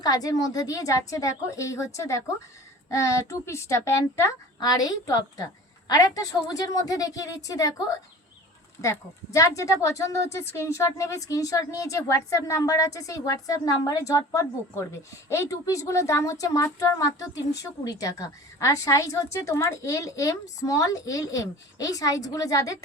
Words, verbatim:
কাজের মধ্যে দিয়ে যাচ্ছে। দেখো এই হচ্ছে দেখো টু পিসটা, প্যান্টটা আর এই টপটা। আর একটা সবুজের মধ্যে দেখিয়ে দিচ্ছি। দেখো দেখো যার যেটা পছন্দ হচ্ছে স্ক্রিনশট নেবে, স্ক্রিনশট নিয়ে যে হোয়াটসঅ্যাপ নাম্বার আছে সেই হোয়াটসঅ্যাপ নাম্বারে ঝটপট বুক করবে। এই টু পিসগুলোর দাম হচ্ছে মাত্র আর মাত্র তিনশো কুড়ি টাকা। আর সাইজ হচ্ছে তোমার L M, small, L M, এই সাইজগুলো যাদের